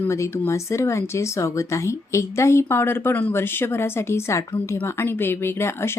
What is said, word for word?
मध्ये तुम्हा सर्वांचे स्वागत आहे। एकदा ही पावडर बनवून वर्षभरासाठी साठवून ठेवा आणि वेगवेगळ्या अशा